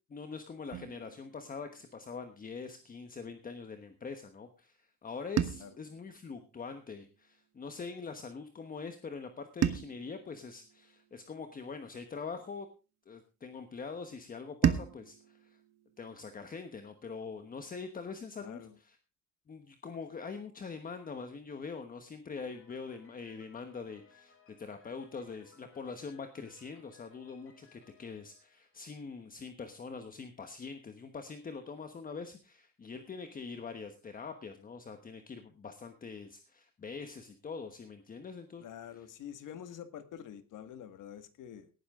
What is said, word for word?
No, no es como la generación pasada que se pasaban diez, quince, veinte años de la empresa, ¿no? Ahora es, Claro. es muy fluctuante. No sé en la salud cómo es, pero en la parte de ingeniería, pues es, es como que, bueno, si hay trabajo, eh, tengo empleados y si algo pasa, pues tengo que sacar gente, ¿no? Pero no sé, tal vez en salud, Claro. mm, como que hay mucha demanda, más bien yo veo, ¿no? Siempre hay, veo dem- eh, demanda de, de terapeutas, de, la población va creciendo, o sea, dudo mucho que te quedes sin, sin personas o sin pacientes. Y un paciente lo tomas una vez y él tiene que ir varias terapias, ¿no? O sea, tiene que ir bastantes veces y todo, ¿sí me entiendes? Entonces, Claro, sí, si vemos esa parte redituable, la verdad es que